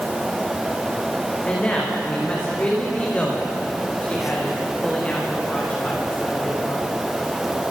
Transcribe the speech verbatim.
And now, we must really be going, she added, pulling out her watch.